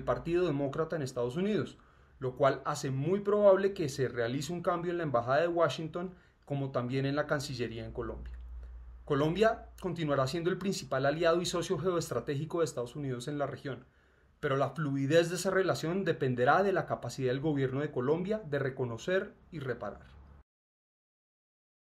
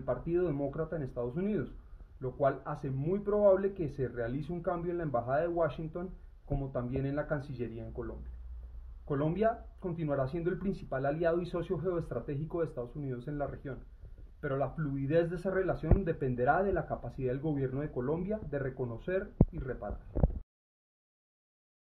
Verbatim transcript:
Partido Demócrata en Estados Unidos, lo cual hace muy probable que se realice un cambio en la Embajada de Washington, como también en la Cancillería en Colombia. Colombia continuará siendo el principal aliado y socio geoestratégico de Estados Unidos en la región, pero la fluidez de esa relación dependerá de la capacidad del gobierno de Colombia de reconocer y reparar.